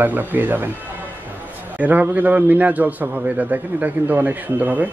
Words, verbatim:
লাগলে পেয়ে যাবেন। এটা হবে কিন্তু আবার মিনা জলসা হবে, এটা দেখেন, এটা কিন্তু অনেক সুন্দর হবে।